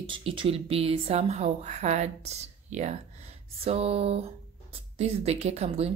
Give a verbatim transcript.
it, it will be somehow hard. Yeah, so this is the cake I'm going